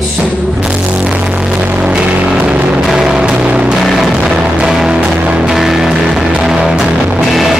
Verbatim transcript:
(no speech)